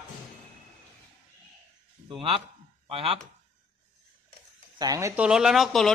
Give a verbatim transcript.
สูงครับปล่อยครับแสงในตัวรถและนอกตัวรถ